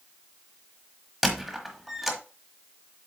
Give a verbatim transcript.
(no speech)